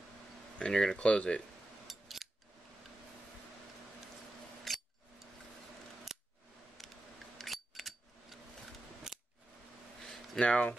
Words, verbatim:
and you're going to close it. Now,